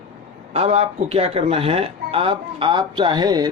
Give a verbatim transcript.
अब आपको क्या करना है, अब आप चाहे